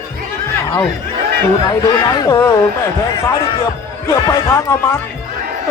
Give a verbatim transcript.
เอาดูไหนดูไหนเออแม่แทงซ้ายนี่เกือบเกือบไปทางเอามัน